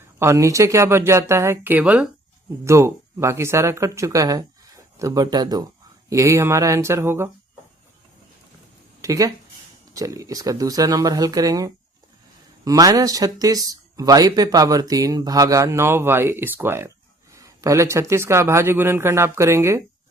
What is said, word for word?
और नीचे क्या बच जाता है, केवल दो, बाकी सारा कट चुका है, तो बटा दो, यही हमारा आंसर होगा। ठीक है, चलिए इसका दूसरा नंबर हल करेंगे। माइनस छत्तीस वाई पे पावर तीन भागा नौ वाई स्क्वायर। पहले छत्तीस का अभाज्य गुणनखंड आप करेंगे